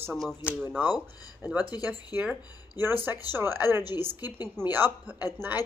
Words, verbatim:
some of you, you know. And what we have here, your sexual energy is keeping me up at night